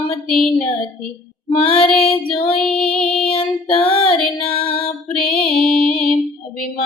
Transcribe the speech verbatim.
ગમતી નથી, મારે જોઈ અંતરના પ્રેમ અભિમાન